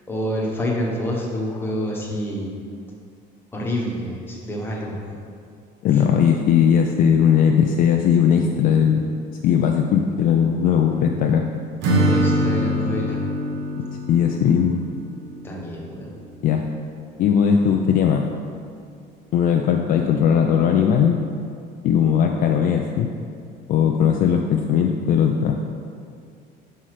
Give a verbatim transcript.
O el Final Boss de un juego así horrible, así de malo. No, y es que iría a ser un N P C así, un extra del. Sí, que pasa cool, que era el nuevo que está acá. Un extra de la novela. Sí, así mismo. Está bien, weón. Ya. ¿Qué poder te gustaría más? Uno en el cual podáis controlar a todos los animales y como Arcanoe así. O conocer los pensamientos de los demás.